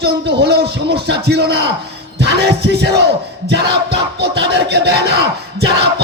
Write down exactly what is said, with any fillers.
পর্যন্ত হলেও সমস্যা ছিল না। ধানের শীষেরও যারা প্রাপ্য তাদেরকে দেয় না, যারা